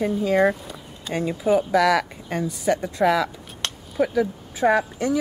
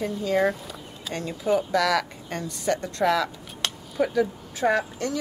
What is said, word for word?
in here, and you pull it back and set the trap. Put the trap in your